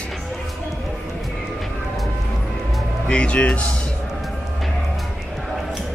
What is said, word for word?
Pages.